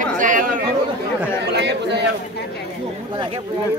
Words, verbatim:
Budaya. Budaya.